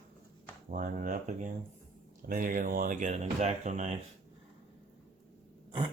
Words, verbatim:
line it up again. And then you're going to want to get an X-Acto knife